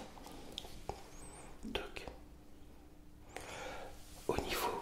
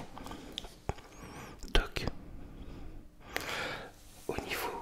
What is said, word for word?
Donc, au niveau